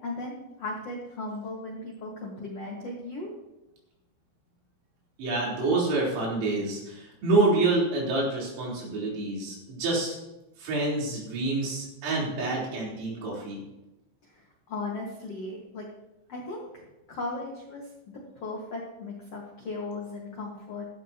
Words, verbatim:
And then acted humble when people complimented you? Yeah, those were fun days. No real adult responsibilities, just friends, dreams, and bad canteen coffee. Honestly, like, I think college was the perfect mix of chaos and comfort.